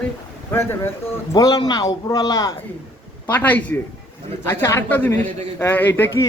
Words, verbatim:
বললাম না উপরওয়ালা পাঠাইছে। আচ্ছা আরেকটা জিনিস, এটা কি